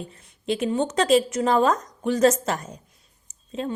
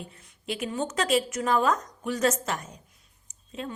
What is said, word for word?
लेकिन मुक्तक एक चुना हुआ गुलदस्ता है। फिर